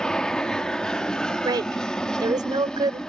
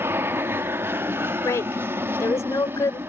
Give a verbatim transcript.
Right. There was no good